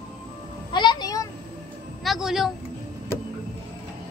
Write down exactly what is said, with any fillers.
Hala, ano yun? Nagulong.